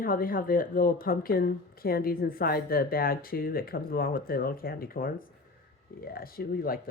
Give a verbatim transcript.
How they have the little pumpkin candies inside the bag too that comes along with the little candy corns. Yeah, she really liked those.